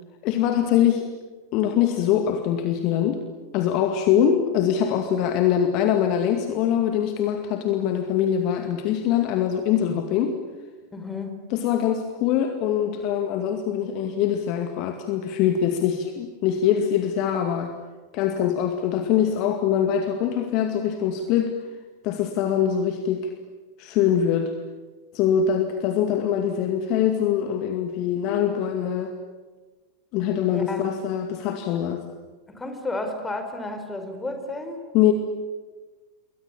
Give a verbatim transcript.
Ich war tatsächlich noch nicht so oft in Griechenland. Also auch schon. Also, ich habe auch sogar einen der einer meiner längsten Urlaube, den ich gemacht hatte mit meiner Familie, war in Griechenland, einmal so Inselhopping. Mhm. Das war ganz cool und, ähm, ansonsten bin ich eigentlich jedes Jahr in Kroatien, gefühlt jetzt nicht nicht jedes jedes Jahr, aber ganz, ganz oft. Und da finde ich's auch, wenn man weiter runterfährt, so Richtung Split, dass es da dann so richtig schön wird. So, da da sind dann immer dieselben Felsen und irgendwie Nadelbäume und halt immer das Ja. Wasser. Das hat schon was. Kommst du aus Kroatien oder hast du da so Wurzeln? Ne.